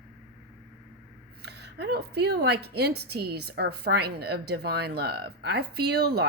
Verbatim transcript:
I don't feel like entities are frightened of divine love. I feel